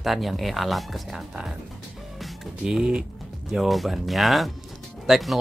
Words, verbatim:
kesehatan yang E alat kesehatan. Jadi jawabannya teknologi